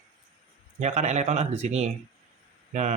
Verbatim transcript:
Ya kan elektron ada di sini. Nah,